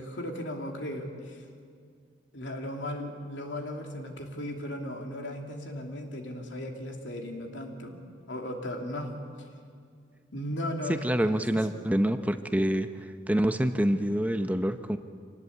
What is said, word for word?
Te juro que no puedo creer la- lo mal, lo mala persona que fui, pero no, no era intencionalmente, yo no sabía que le estaba hiriendo tanto. O, o ta- no, no, no, Sí, claro, es, es, emocionalmente, ¿no? Porque tenemos entendido el dolor como